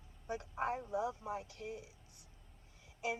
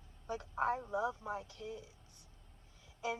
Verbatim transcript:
Like, I love my kids. And